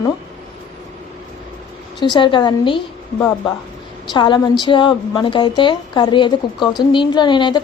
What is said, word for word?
చూసారు కదండి, బాబా చాలా మంచిగా మనకైతే కర్రీ అయితే కుక్ అవుతుంది. దీంట్లో నేనైతే